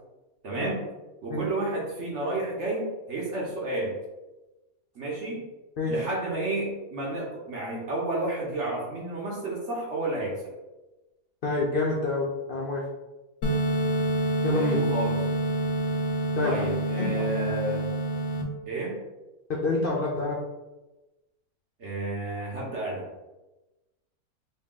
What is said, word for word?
تمام. وكل ماشي. واحد فينا رايح جاي هيسأل سؤال، ماشي، ماشي. لحد ما ايه ما ن- يعني اول واحد يعرف مين الممثل الصح هو اللي هيكسب. طيب جامد ده أوي، أنا موافق. يلا حلو بينا. خالص. طيب طيب أنت آه... ايه تبدأ أنت ولا أبدأ أنا؟ آه... هبدأ انا.